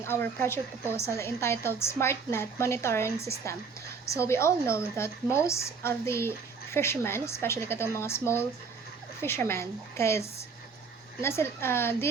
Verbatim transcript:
our project proposal entitled SmartNet Monitoring System. So we all know that most of the fishermen, especially katong mga small fishermen, because nasa uh,